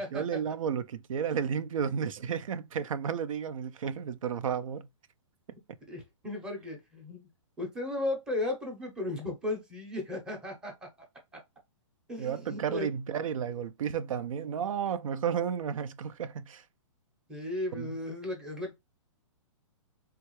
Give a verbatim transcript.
Yo le lavo lo que quiera, le limpio donde sea, pero jamás le diga a mis jefes, por favor. Sí, porque usted no me va a pegar, profe, pero mi papá sí. Le va a tocar limpiar y la golpiza también. No, mejor uno escoja. Sí, pues es la, es la